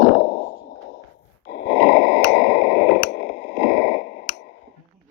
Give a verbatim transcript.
(no speech)